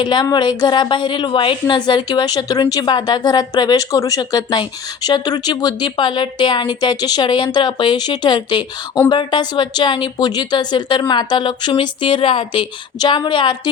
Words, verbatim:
केल्यामुळे घराबाहेरील वाईट नजर किंवा शत्रूंची बाधा घरात प्रवेश करू शकत नाही. शत्रूची बुद्धी पालटते आणि त्याचे षडयंत्र अपयशी ठरते. उंबरठा स्वच्छ आणि पूजित असेल तर माता लक्ष्मी स्थिर राहते, ज्यामुळे आर्थिक